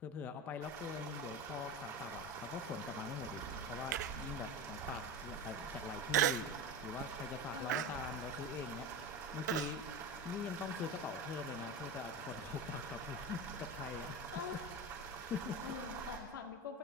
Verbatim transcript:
เผื่อๆเอาไปแล้วเกินเดี๋ยวพอขาตัดอ่ะเขาก็ขนกลับมาไม่หมดอีกเพราะว่ายิ่งแบบของตัดจากหลายที่หรือว่าใครจะฝากเราก็ตามเราซื้อเองเนี้ยบางทีนี่ยังต้องซื้อกระเป๋าเพิ่มเลยนะเพื่อจะขนทุกผักกับกับไทยอ่ะฝั่งนี้ก็